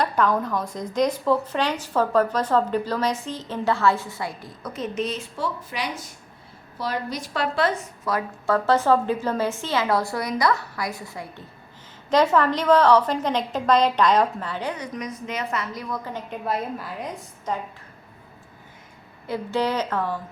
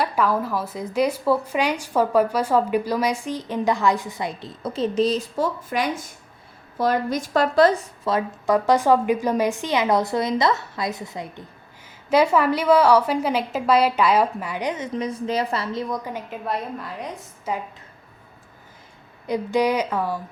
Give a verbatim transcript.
town houses. They spoke French for purpose of diplomacy in the high society. Okay, they spoke French for which purpose? For purpose of diplomacy and also in the high society. Their family were often connected by a tie of marriage. It means their family were connected by a marriage, that if they uh,